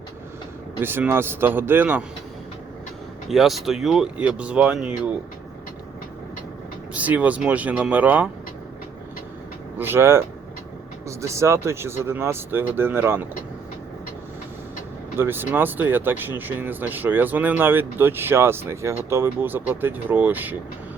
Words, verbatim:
вісімнадцята година. Я стою і обзванюю всі можливі номера вже з десятої чи з одинадцятої години ранку. До вісімнадцятої я так ще нічого не знайшов. Я дзвонив навіть до частних, я готовий був заплатити гроші.